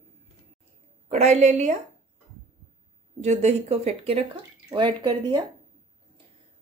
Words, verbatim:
कढ़ाई ले लिया, जो दही को फेंट के रखा वो ऐड कर दिया